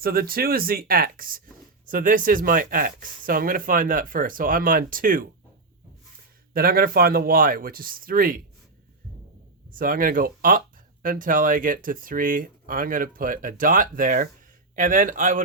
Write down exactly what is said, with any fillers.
So the two is the x. So this is my x. So I'm going to find that first. So I'm on two. Then I'm going to find the y, which is three. So I'm going to go up until I get to three. I'm going to put a dot there. And then I would